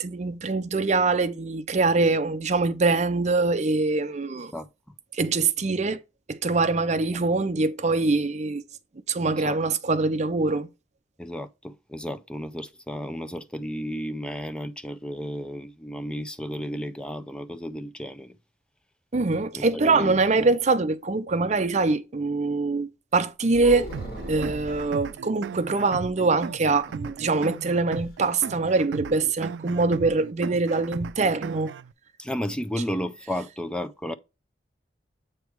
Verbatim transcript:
di imprenditoriale, di creare un- diciamo, il brand e, mm, Esatto. e gestire e trovare magari i fondi e poi insomma creare una Esatto. squadra di lavoro. Esatto, esatto, una sorta, una sorta di manager, eh, un amministratore delegato, una cosa del genere. Mhm. E però non hai mai E- pensato che comunque magari, sai, mh, partire eh, comunque provando anche a, mh, diciamo, mettere le mani in pasta, magari potrebbe essere anche un modo per vedere dall'interno. Ah, ma sì, quello l'ho fatto, calcola.